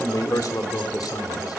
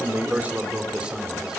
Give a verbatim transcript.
members of the assembly.